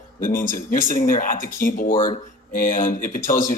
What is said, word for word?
That means that you're sitting there at the keyboard, and if it tells you